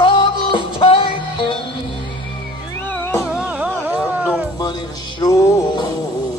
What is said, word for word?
I have no money to show.